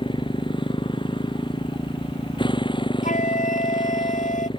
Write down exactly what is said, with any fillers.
(no speech)